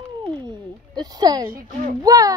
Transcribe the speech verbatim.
Ooh, it says, wow.